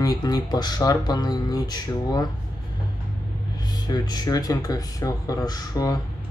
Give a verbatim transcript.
Не, не пошарпанный, ничего. Все четенько, все хорошо.